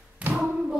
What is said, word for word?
Bum, bum.